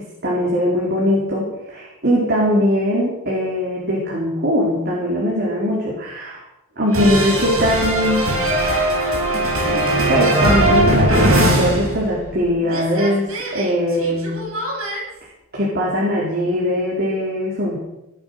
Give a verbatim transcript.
también se ve muy bonito. Y también eh, de Cancún, también lo mencionan mucho. Aunque no sé qué tan, pues, todas estas actividades eh, que pasan allí de, de eso.